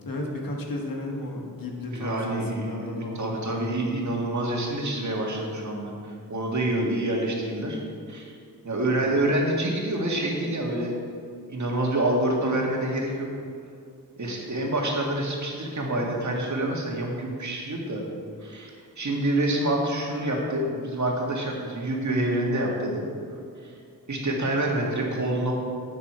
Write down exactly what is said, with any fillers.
Evet, birkaç kez denedim o Ghibli tarzı Yani resimlerden tabii falan. tabii i- inanılmaz resim de çizmeye başladı şu anda. Onu da iyi, iyi yerleştirdiler. Ya öğren, öğrendikçe gidiyor ve şey değil ya, öyle inanılmaz bir algoritma vermene gerek yok. Eskide en başlarda resim çizdirirken bayağı detaylı söylemezsen yamuk yumuk bir şey çiziyordu da. Şimdi resmi at, şunu yap de. Bizim arkadaş yaptı. Yu-Gi-Oh evreninde yap dedi. Hiç detay vermedi. Direkt koluna